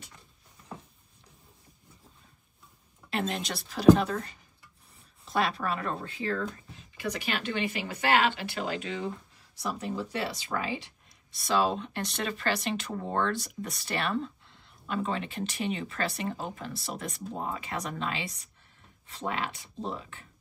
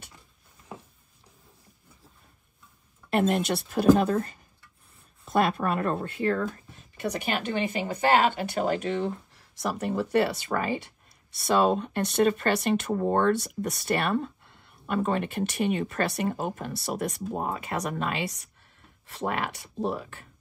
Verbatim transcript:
And then just put another clapper on it over here, because I can't do anything with that until I do something with this, right? So instead of pressing towards the stem, I'm going to continue pressing open so this block has a nice flat look.